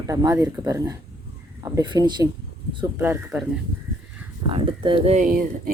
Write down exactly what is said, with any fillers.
மாதிரி இருக்குது பாருங்கள், அப்படியே ஃபினிஷிங் சூப்பராக இருக்குது பாருங்கள். அடுத்தது